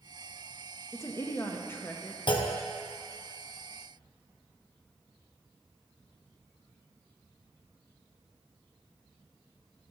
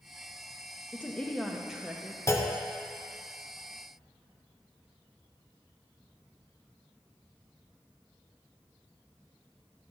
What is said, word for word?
It's an idiotic trick. It,